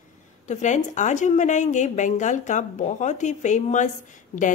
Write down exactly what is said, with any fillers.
तो फ्रेंड्स आज हम बनाएंगे बंगाल का बहुत ही फेमस